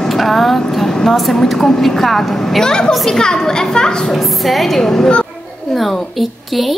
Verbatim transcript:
Ah, tá. Nossa, é muito complicado. Eu não é complicado, é fácil. Sério? Meu... Não, e quem